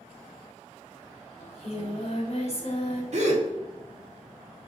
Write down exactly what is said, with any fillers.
You are my sun.